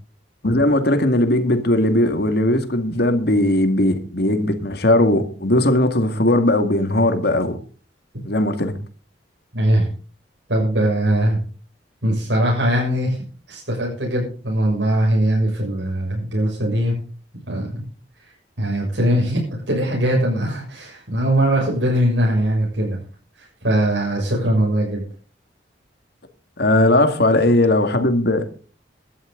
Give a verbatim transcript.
وزي ما قلت لك ان اللي بيكبت واللي بي... واللي بيسكت ده بي... بي... بيكبت مشاعره وبيوصل لنقطة انفجار بقى وبينهار بقى و... زي ما قلت لك. إيه. طب آه، الصراحة يعني استفدت جدا والله يعني في الجلسة دي. آه، يعني قلت لي قلت لي حاجات أنا أنا أول مرة آخد بالي منها يعني وكده. فشكرا والله جدا. آه العفو على ايه، لو حابب